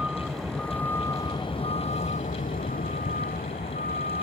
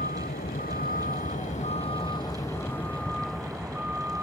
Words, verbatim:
(no speech)